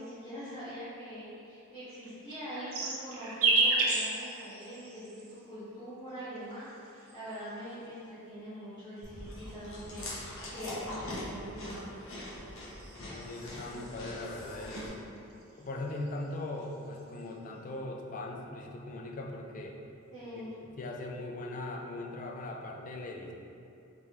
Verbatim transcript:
ni siquiera sabía que, que existía ahí pues por la selva de grandes cadetes y vivir su cultura y demás, la verdad me, me entretiene mucho y sí, sí es algo que, que he hecho últimamente. Sí, es una muy padre, la verdad. Y por eso tiene tanto, pues como tantos fans Luisito Comunica, porque Sí. sí hace muy buena, muy buen trabajo en la parte de la edición